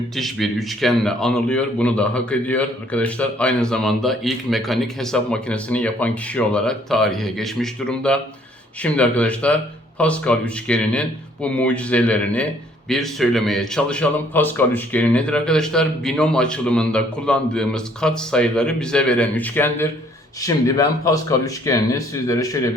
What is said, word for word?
müthiş bir üçgenle anılıyor. Bunu da hak ediyor arkadaşlar. Aynı zamanda ilk mekanik hesap makinesini yapan kişi olarak tarihe geçmiş durumda. Şimdi arkadaşlar Pascal üçgeninin bu mucizelerini bir söylemeye çalışalım. Pascal üçgeni nedir arkadaşlar? Binom açılımında kullandığımız katsayıları bize veren üçgendir. Şimdi ben Pascal üçgenini sizlere şöyle bir